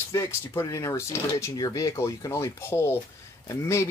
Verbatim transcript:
fixed, you put it in a receiver hitch into your vehicle, you can only pull and maybe